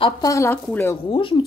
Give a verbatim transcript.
À part la couleur rouge,